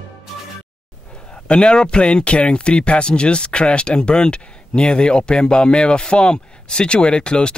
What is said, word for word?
An aeroplane carrying three passengers crashed and burned near the Opemba Meva farm, situated close to